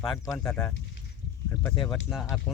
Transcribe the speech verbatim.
ભાગ પાંચતા હતા અને પછી વચના આ